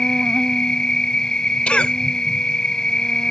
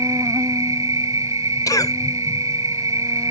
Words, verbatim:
(no speech)